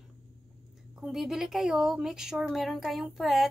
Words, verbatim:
Kung bibili kayo, make sure meron kayong puwet